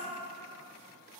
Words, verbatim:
(no speech)